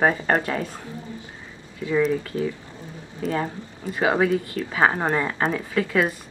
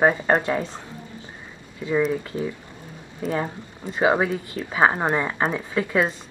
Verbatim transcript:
both L Js, which is really cute. But yeah, it's got a really cute pattern on it, and it flickers